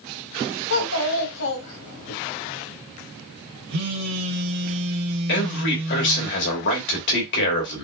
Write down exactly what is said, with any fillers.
Every person has a right to take care of themselves.